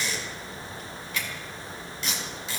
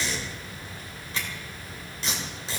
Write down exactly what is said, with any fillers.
(no speech)